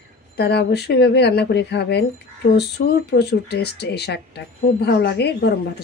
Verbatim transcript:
তারা অবশ্যই এভাবে রান্না করে খাবেন। প্রচুর প্রচুর টেস্ট এই শাকটা, খুব ভালো লাগে গরম ভাতের